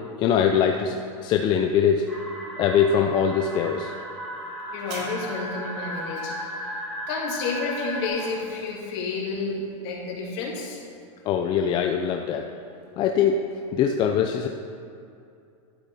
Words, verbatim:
You know, I would like to s- settle in a village away from all this chaos. You're always welcome in my village. Come stay for a few days if you feel like the difference. Oh, really? I would love that. I think this conversation